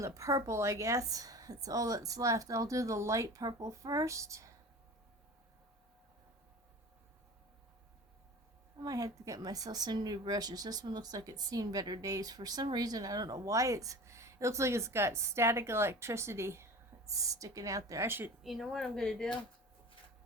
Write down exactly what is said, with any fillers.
The purple, I guess. That's all that's left. I'll do the light purple first. I might have to get myself some new brushes. This one looks like it's seen better days. For some reason, I don't know why it's, it looks like it's got static electricity sticking out there. I should, you know what I'm going to do?